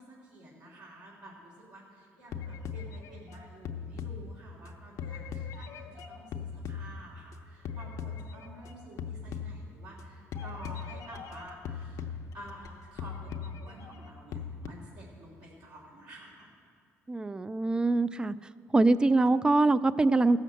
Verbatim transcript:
เสถียรนะคะแบบรู้สึกว่าอยากแบบเปลี่ยนไปเปลี่ยนมาดูไม่รู้ค่ะว่าตอนนี้ถ้าเกิดจะต้องซื้อเสื้อผ้าค่ะเราควรจะต้องเริ่มซื้อที่ไซส์ไหนหรือว่ารอให้แบบว่าคอมมูนิตี้ของเราเนี่ยมันเสร็จลงไปก่อนนะคะอืมค่ะโหจริงๆแล้วก็เราก็เป็นกำลัง